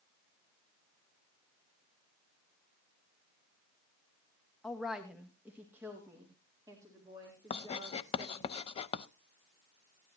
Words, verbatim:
I'll ride him, if he kills me, answered the boy, his jaws steady.